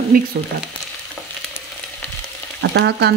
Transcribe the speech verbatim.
Mix होतात. आता हा कांदा